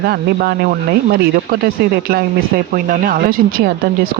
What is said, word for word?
అన్నీ బాగానే ఉన్నాయి, మరి ఇదొక్క డ్రెస్ ఇది ఎట్లా మిస్ అయిపోయిందో అని ఆలోచించి అర్థం చేసుకో